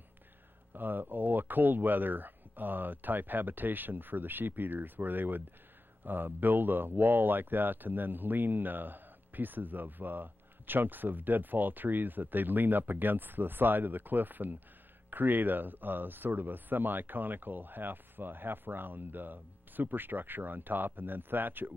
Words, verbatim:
uh, oh, a cold weather uh, type habitation for the sheep eaters, where they would uh, build a wall like that and then lean uh, pieces of uh, chunks of deadfall trees that they'd lean up against the side of the cliff and create a, a sort of a semi-conical half uh, half round uh, superstructure on top, and then thatch it